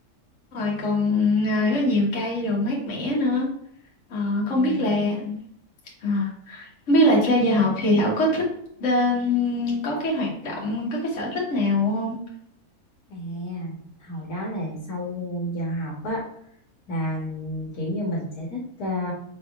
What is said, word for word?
Rồi còn, à, rất nhiều cây đồ mát mẻ nữa. Ờ, không biết là à, không biết là chơi giờ học thì Thảo có thích, ờ, có cái hoạt động, có cái sở thích nào không? À, hồi đó là sau giờ học á là kiểu như mình sẽ thích